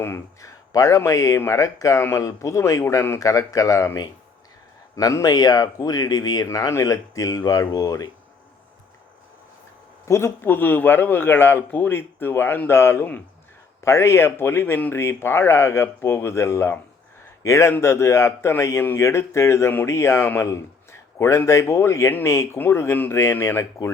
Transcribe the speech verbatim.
பழமையை மறக்காமல் புதுமையுடன் கலக்கலாமே. நன்மையா கூறிடுவீர் நானிலத்தில் வாழ்வோரே. புது புது வரவுகளால் பூரித்து வாழ்ந்தாலும் பழைய பொலிவென்றி பாழாகப் போகுதெல்லாம். இழந்தது அத்தனையும் எடுத்தெழுத முடியாமல் குழந்தை போல் எண்ணி குமுறுகின்றேன் எனக்குள்.